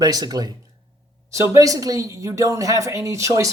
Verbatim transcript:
basically. So basically, you don't have any choice